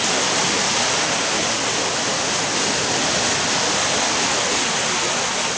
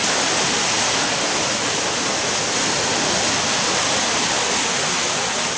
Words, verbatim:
(no speech)